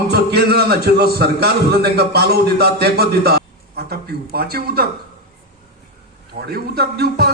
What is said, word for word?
आमचो केंद्रान आशिल्लो सरकार सुद्दां तांकां पालव दिता, तेंको दिता. आता पिवपाचें उदक थोडें उदक दिवपाक